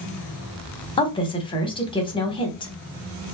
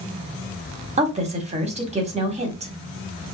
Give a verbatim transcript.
Of this at first it gives no hint.